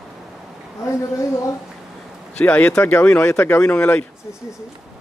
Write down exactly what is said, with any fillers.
Ay, no te digo, ¿vale? Sí, ahí está el gabino, ahí está el gabino en el aire. Sí, sí, sí.